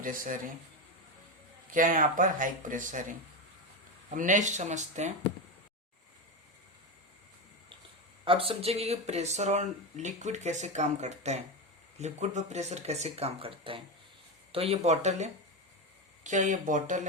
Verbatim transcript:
Pressure है, क्या यहाँ पर हाई प्रेशर है। अब नेक्स्ट समझते हैं। अब समझेंगे कि प्रेशर और लिक्विड कैसे काम करता है, लिक्विड पर प्रेशर कैसे काम करता है। तो ये बॉटल है, क्या ये बॉटल है?